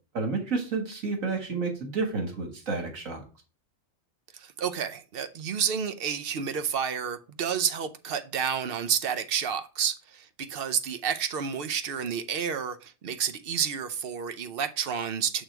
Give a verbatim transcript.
But I'm interested to see if it actually makes a difference with static shocks. Okay, uh, using a humidifier does help cut down on static shocks because the extra moisture in the air makes it easier for electrons to